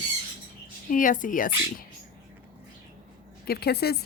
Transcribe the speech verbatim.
Yesy, yesy. Give kisses.